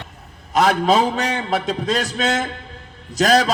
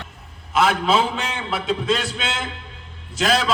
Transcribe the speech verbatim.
आज मऊ में, मध्य प्रदेश में जय